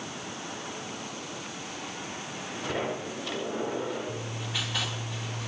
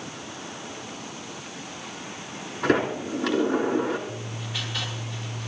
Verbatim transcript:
(no speech)